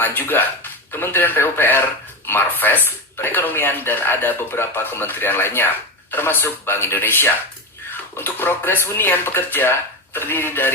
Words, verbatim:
Juga Kementerian P U P R, Marves, Perekonomian, dan ada beberapa kementerian lainnya, termasuk Bank Indonesia. Untuk progres hunian pekerja terdiri dari